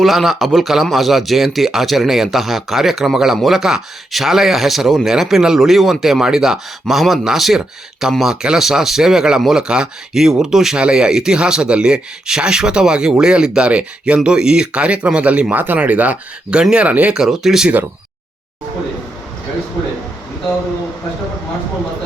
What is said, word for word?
ಮೌಲಾನಾ ಅಬುಲ್ ಕಲಾಂ ಆಜಾದ್ ಜಯಂತಿ ಆಚರಣೆಯಂತಹ ಕಾರ್ಯಕ್ರಮಗಳ ಮೂಲಕ ಶಾಲೆಯ ಹೆಸರು ನೆನಪಿನಲ್ಲುಳಿಯುವಂತೆ ಮಾಡಿದ ಮೊಹಮ್ಮದ್ ನಾಸಿರ್ ತಮ್ಮ ಕೆಲಸ ಸೇವೆಗಳ ಮೂಲಕ ಈ ಉರ್ದು ಶಾಲೆಯ ಇತಿಹಾಸದಲ್ಲಿ ಶಾಶ್ವತವಾಗಿ ಉಳಿಯಲಿದ್ದಾರೆ ಎಂದು ಈ ಕಾರ್ಯಕ್ರಮದಲ್ಲಿ ಮಾತನಾಡಿದ ಗಣ್ಯರನೇಕರು ತಿಳಿಸಿದರು.